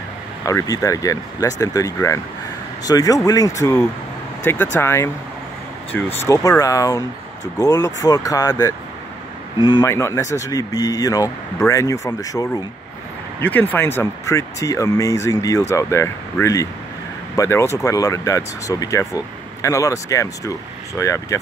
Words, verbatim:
I'll repeat that again, less than thirty grand. So if you're willing to take the time to scope around, to go look for a car that might not necessarily be, you know, brand new from the showroom, you can find some pretty amazing deals out there, really. But there are also quite a lot of duds, so be careful. And a lot of scams too, so yeah, be careful.